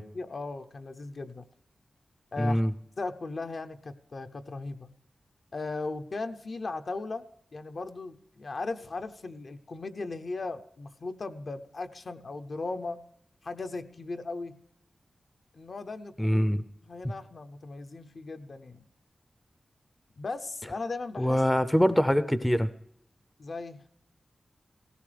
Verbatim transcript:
اه كان لذيذ جدا. آه، امم. الأجزاء كلها يعني كانت كانت رهيبة. آه، وكان في العتاولة يعني برضو، يعني عارف عارف ال- الكوميديا اللي هي مخلوطة ب- بأكشن أو دراما، حاجة زي الكبير قوي. النوع ده من الكوميديا امم. هنا احنا متميزين فيه جدا يعني. بس أنا دايما بحس. وفي برضه حاجات كتيرة. زي